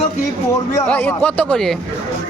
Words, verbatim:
কি করবি? কত করে?